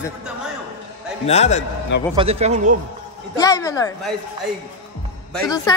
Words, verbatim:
Quanto tamanho? Nada, nós vamos fazer ferro novo. Então, e aí, menor? Mas aí... Vai... Tudo certo?